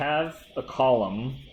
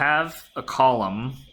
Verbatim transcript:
have a column